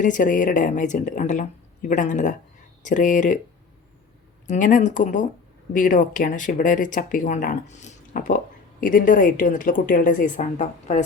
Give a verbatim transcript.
ഇതിന് ചെറിയൊരു ഡാമേജ് ഉണ്ട് കണ്ടല്ലോ, ഇവിടെ അങ്ങനെതാ ചെറിയൊരു ഇങ്ങനെ നിൽക്കുമ്പോൾ വീട് ഓക്കെയാണ്, പക്ഷെ ഇവിടെ ഒരു ചപ്പി കൊണ്ടാണ്. അപ്പോൾ ഇതിൻ്റെ റേറ്റ് വന്നിട്ടുള്ള കുട്ടികളുടെ സൈസാണ് കേട്ടോ.